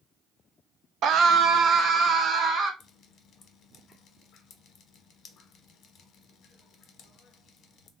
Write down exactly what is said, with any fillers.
Ah!